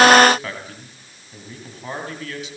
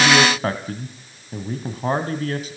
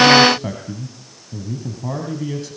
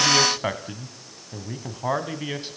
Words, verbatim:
unexpected, and we can hardly be